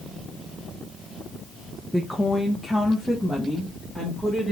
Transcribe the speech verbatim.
They coined counterfeit money and put it